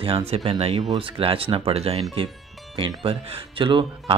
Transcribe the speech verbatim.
ध्यान से पहनाइए, वो स्क्रैच ना पड़ जाए इनके पेंट पर। चलो